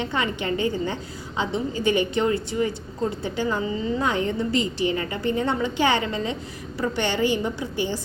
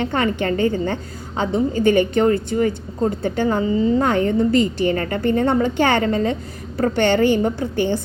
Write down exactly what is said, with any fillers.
ഞാൻ കാണിക്കാണ്ടിരുന്നത്. അതും ഇതിലേക്ക് ഒഴിച്ച് വെച്ച് കൊടുത്തിട്ട് നന്നായി ഒന്ന് ബീറ്റ് ചെയ്യണം കേട്ടോ. പിന്നെ നമ്മൾ കാരമൽ പ്രിപ്പയർ ചെയ്യുമ്പോൾ പ്രത്യേകം